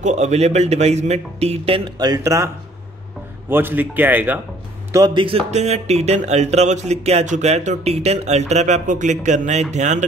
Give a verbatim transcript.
को available device में T ten ultra watch लिख के आएगा। तो आप देख सकते हो यहाँ टी टेन अल्ट्रा वॉच लिख के आ चुका है। तो टी टेन अल्ट्रा पे आपको क्लिक करना है। ध्यान